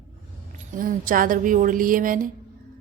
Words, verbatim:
चादर भी ओढ़ ली है मैंने।